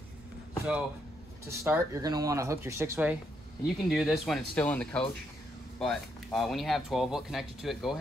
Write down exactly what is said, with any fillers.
So to start, you're gonna wanna hook your six way. And you can do this when it's still in the coach, but uh, when you have twelve volt connected to it, go ahead